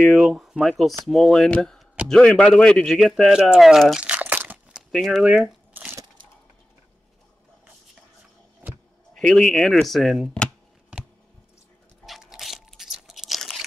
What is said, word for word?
you, Michael Smolin. Julian, by the way, did you get that uh, thing earlier? Haley Anderson.